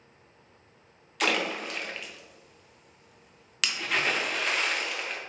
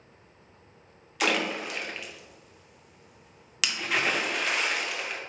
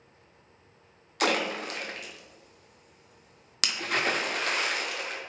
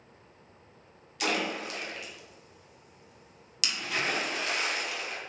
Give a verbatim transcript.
(no speech)